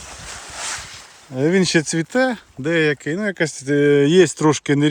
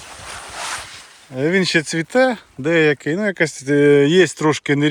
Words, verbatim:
Він ще цвіте, деякий, ну якась є трошки